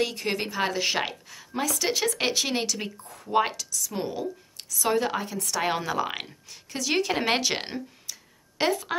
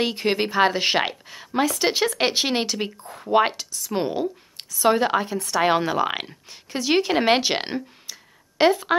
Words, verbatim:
the curvy part of the shape. My stitches actually need to be quite small so that I can stay on the line. Because you can imagine, if I